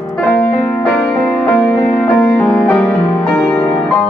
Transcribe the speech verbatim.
(no speech)